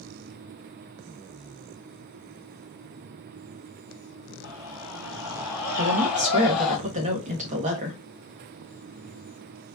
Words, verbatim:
I will not swear that I put the note into the letter.